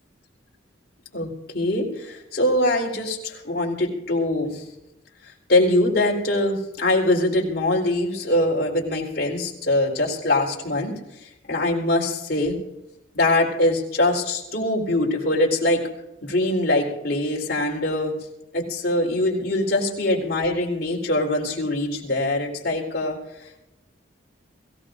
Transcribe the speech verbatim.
Okay, so I just wanted to tell you that uh, I visited Maldives uh, with my friends uh, just last month, and I must say that is just too beautiful. It's like dream-like place, and uh, it's uh, you'll you'll just be admiring nature once you reach there. It's like uh,